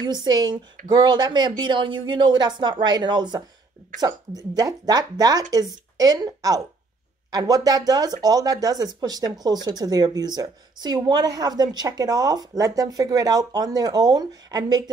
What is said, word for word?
you saying, girl, that man beat on you, you know that's not right, and all this stuff. So that that that is in, out. And what that does, all that does is push them closer to their abuser. So you want to have them check it off, let them figure it out on their own, and make